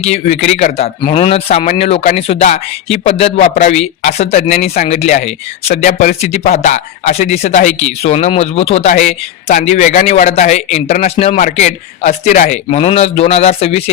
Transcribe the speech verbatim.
की विक्री करतात, म्हणूनच सामान्य लोकांनी सुद्धा ही पद्धत वापरावी असं तज्ज्ञांनी सांगितले आहे। सध्या परिस्थिती पाहता असे दिसत आहे की सोनं मजबूत होत आहे, चांदी वेगाने वाढत आहे, इंटरनॅशनल मार्केट अस्थिर आहे, म्हणूनच दोन हजार सव्वीस